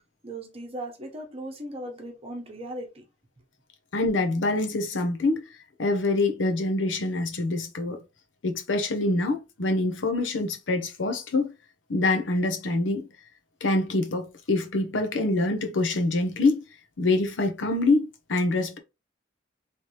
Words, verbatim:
those desires without losing our grip on reality. And that balance is something every uh, generation has to discover, especially now when information spreads faster than understanding can keep up. If people can learn to question gently, verify calmly, and respect